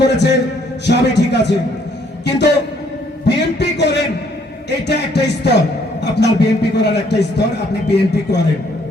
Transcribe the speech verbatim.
করেছেন সবই ঠিক আছে, কিন্তু বিএনপি করেন এটা একটা স্তর, আপনার বিএনপি করার একটা স্তর, আপনি বিএনপি করেন।